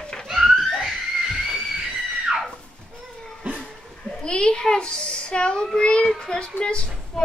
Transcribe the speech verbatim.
We have celebrated Christmas for